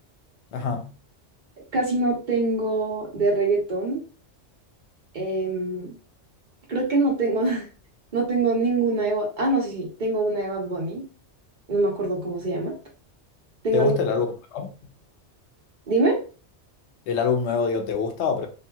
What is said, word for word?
Ajá. Casi no tengo de reggaetón. Em, Creo que no tengo, no tengo ninguna de... Bad- Ah, no, sí, sí, tengo una de Bad Bunny. No me acuerdo cómo se llama. ¿Te Tengo... gusta el álbum nuevo? Dime. ¿El álbum nuevo, digo, te gusta o pre-